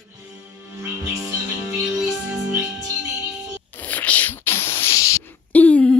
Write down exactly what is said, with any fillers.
In